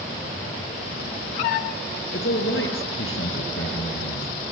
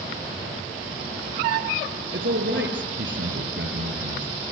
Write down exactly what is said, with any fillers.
It's all right, he shouted, grabbing my hand.